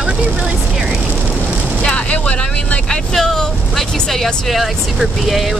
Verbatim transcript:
That would be really scary. Yeah, it would. I mean, like, I'd feel, like you said yesterday, like super B A